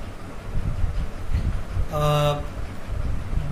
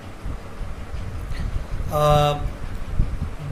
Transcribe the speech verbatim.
Uh,